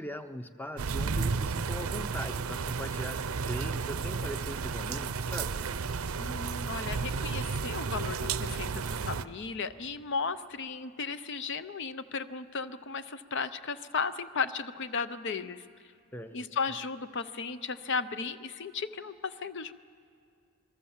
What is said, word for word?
criar um espaço onde eles se sintam à vontade para compartilhar as experiências sem parecer julgamento, sabe? Olha, reconhecer o valor das receitas da família e mostre interesse genuíno perguntando como essas práticas fazem parte do cuidado deles. Isso Certo. ajuda o paciente a se abrir e sentir que não está sendo